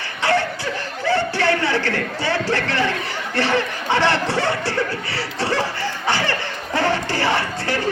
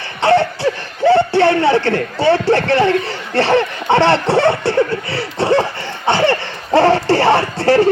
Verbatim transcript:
கோட்டி ஆயிரம் நடக்குது. கோட்டி ஆனா கோட்டி கோட்டி யார் தெரியும்?